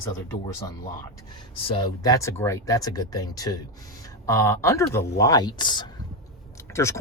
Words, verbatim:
so the door's unlocked. So that's a great, that's a good thing too. Uh, under the lights, there's